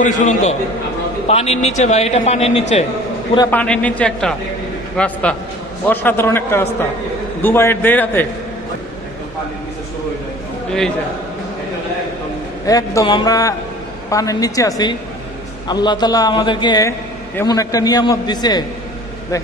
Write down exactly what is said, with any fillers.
শুনুন তো, পানির নিচে ভাই, এটা পানির নিচে, পুরা পানির নিচে একটা রাস্তা, অসাধারণ একটা রাস্তা দুবাইয়ের দেরাতে। এই যে একদম আমরা পানির নিচে আছি। আল্লাহ তাআলা আমাদেরকে এমন একটা নিয়ামত দিছে,